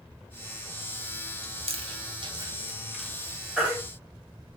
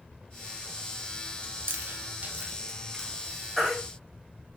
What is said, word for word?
(no speech)